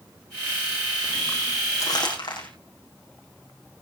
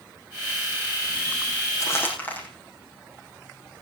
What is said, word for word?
(no speech)